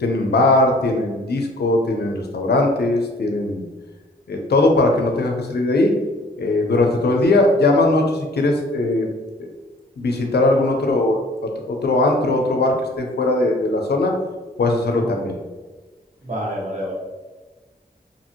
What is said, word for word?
Tienen bar, tienen disco, tienen restaurantes, tienen eh, todo para que no tengas que salir de ahí eh, durante todo el día. Ya más noche, si quieres eh, visitar algún otro, otro antro, otro bar que esté fuera de, de la zona, puedes hacerlo también. Vale, vale, vale.